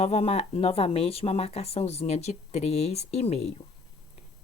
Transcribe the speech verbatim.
Nova, novamente uma marcaçãozinha de três e meio.